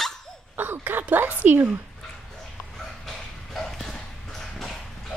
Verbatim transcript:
Oh, God bless you.